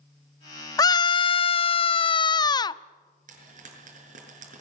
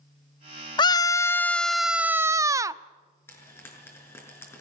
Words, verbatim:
(no speech)